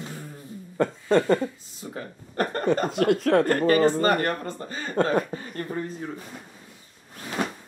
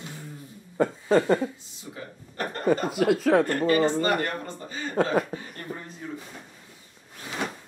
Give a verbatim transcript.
Сука. Че это было? Я не знаю, я просто так импровизирую.